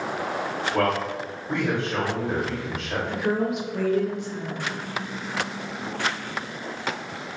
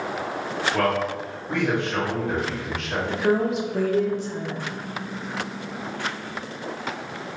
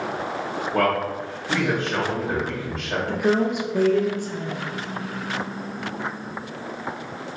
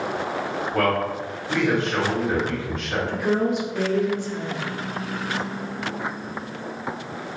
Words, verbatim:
Well, we have shown that we can check. The girls waited in silence.